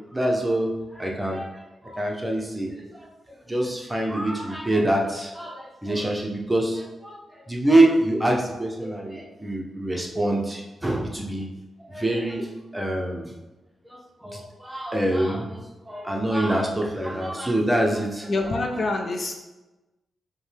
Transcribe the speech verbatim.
That's all I can I can actually say. Just find a way to repair that relationship, because the way you ask the person and you respond, it will be very um, um, annoying and stuff like that. So that's it. Your background is